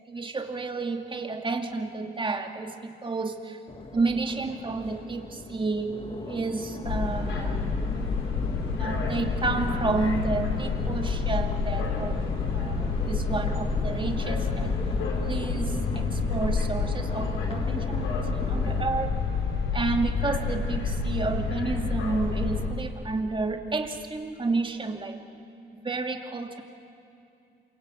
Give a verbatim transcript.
We should really pay attention to that. It's because the medicine from the deep sea is uh, uh, they come from the deep ocean that of, uh, is one of the richest and least explored sources of potential medicine on the earth. And because the deep sea organism is live under extreme conditions like very cold